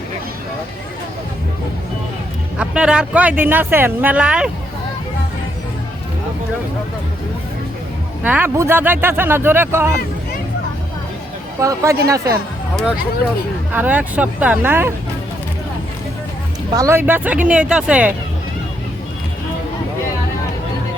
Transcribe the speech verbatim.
আপনারা আর কয়দিন আছেন মেলায়? হ্যাঁ, বুঝা যাইতেছে না, জোরে কম। কয়দিন আছেন? আরো এক সপ্তাহ না? ভালোই বেচা কিনে হইতাছে।